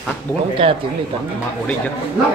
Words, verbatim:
bốn k chuyển đi tỉnh ổn định chưa?